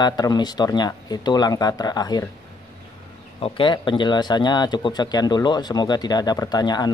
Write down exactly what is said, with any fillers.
termistornya. Itu langkah terakhir. Oke, penjelasannya cukup sekian dulu. Semoga tidak ada pertanyaan